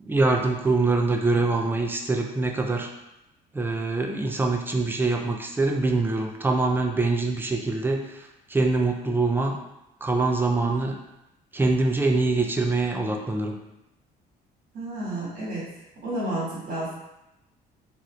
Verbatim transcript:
yardım kurumlarında görev almayı isterim. Ne kadar e, insanlık için bir şey yapmak isterim bilmiyorum. Tamamen bencil bir şekilde kendi mutluluğuma kalan zamanı kendimce en iyi geçirmeye odaklanırım. Ha, evet. O da mantıklı aslında.